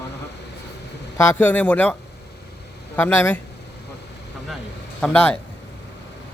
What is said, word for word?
พาเครื่องได้หมดแล้วทำได้ไหมทำได้ทำได้